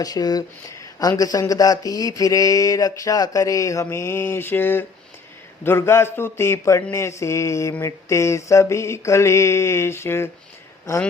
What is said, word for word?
अंग संग दाती फिरे रक्षा करे हमेश। दुर्गा स्तुति पढ़ने से मिटते सभी कलेश। अंग